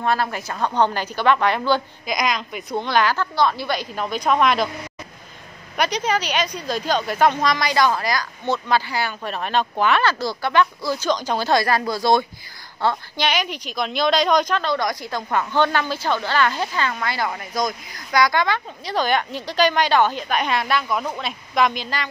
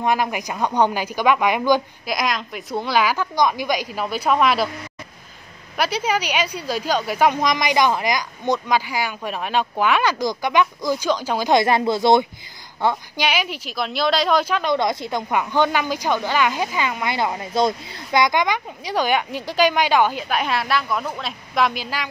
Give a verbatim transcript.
Hoa năm cành trắng họng hồng này thì các bác báo em luôn, để hàng phải xuống lá thắt ngọn như vậy thì nó mới cho hoa được. Và tiếp theo thì em xin giới thiệu cái dòng hoa mai đỏ đấy ạ. Một mặt hàng phải nói là quá là được các bác ưa chuộng trong cái thời gian vừa rồi. Đó, nhà em thì chỉ còn nhiêu đây thôi, chắc đâu đó chỉ tầm khoảng hơn năm mươi chậu nữa là hết hàng mai đỏ này rồi. Và các bác biết rồi ạ, những cái cây mai đỏ hiện tại hàng đang có nụ này, và miền Nam